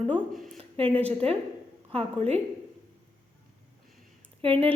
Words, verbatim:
ಎಣ್ಣೆ ಜೊತೆ ಹಾಕೊಳ್ಳಿ. ಎಣ್ಣೆ